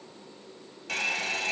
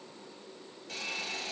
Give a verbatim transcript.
(no speech)